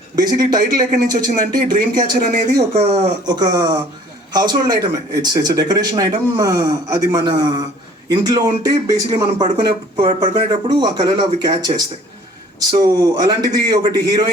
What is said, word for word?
Basically title ఎక్కడి నుంచి వచ్చిందంటే డ్రీమ్ క్యాచర్ అనేది ఒక ఒక house hold ఐటమే. It's it's decoration item. అది మన ఇంట్లో ఉంటే బేసిక్లీ మనం పడుకునే పడుకునేటప్పుడు ఆ కళలు అవి క్యాచ్ చేస్తాయి. సో అలాంటిది ఒకటి హీరోయిన్